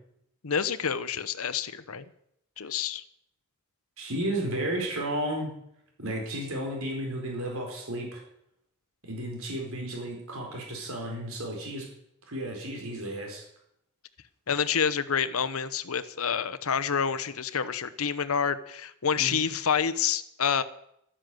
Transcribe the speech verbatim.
Nezuko was just S tier, right? Just She is very strong. Like she's the only demon who can live off sleep. And then she eventually conquers the sun. So she's yeah, she's easily S. And then she has her great moments with uh, Tanjiro when she discovers her demon art. When she Mhm. fights uh,